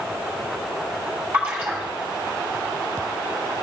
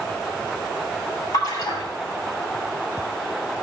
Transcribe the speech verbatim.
(no speech)